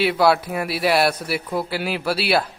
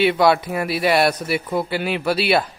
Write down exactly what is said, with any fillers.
ਇਹ ਪਾਠੀਆਂ ਦੀ ਰੈਸ ਦੇਖੋ ਕਿੰਨੀ ਵਧੀਆ।